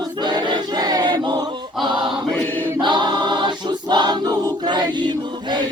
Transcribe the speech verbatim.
збережемо, а ми нашу славну Україну.